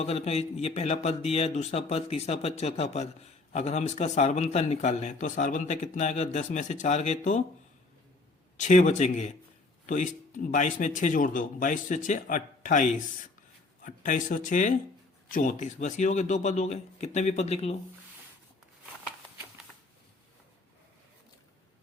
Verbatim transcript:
अगर ये पहला पद दिया है, दूसरा पद, तीसरा पद, चौथा पद, अगर हम इसका सारवंता निकाल लें तो सारवंता कितना आएगा, दस में से चार गए तो छः बचेंगे। तो इस बाईस में छः जोड़ दो, बाईस से छः अट्ठाईस, अट्ठाईस सौ छः चौंतीस। बस ये हो गए, दो पद हो गए, कितने भी पद लिख लो।